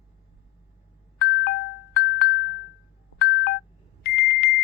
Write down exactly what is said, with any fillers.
(no speech)